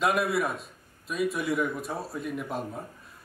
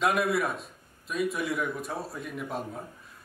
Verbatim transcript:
दानवीराज चाहिँ चलिरहेको छ अहिले नेपालमा।